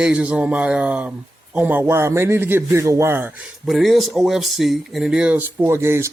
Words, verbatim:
gauges on my um, on my wire. I may need to get bigger wire, but it is O F C and it is four gauge